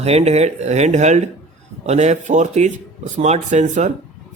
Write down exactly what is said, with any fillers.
hand hand held અને fourth is smart sensor